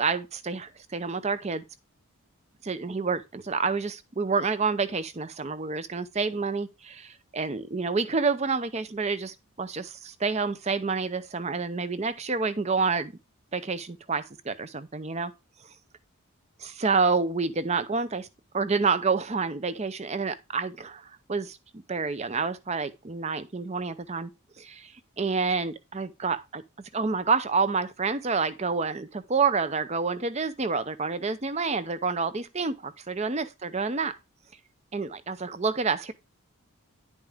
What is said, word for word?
I stay, stayed home with our kids. Said, and he worked and said, I was just, we weren't going to go on vacation this summer. We were just going to save money. And, you know, we could have went on vacation, but it just, let's just stay home, save money this summer. And then maybe next year we can go on a vacation twice as good or something, you know? So we did not go on Facebook or did not go on vacation. And then I was very young. I was probably like nineteen, twenty at the time. And I got, like, I was like, oh my gosh, all my friends are like going to Florida. They're going to Disney World. They're going to Disneyland. They're going to all these theme parks. They're doing this. They're doing that. And like, I was like, look at us here.